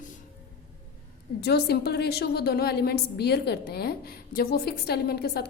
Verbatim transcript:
जो simple ratio वो दोनों एलिमेंट्स बियर करते हैं, जब वो फिक्स्ड एलिमेंट के साथ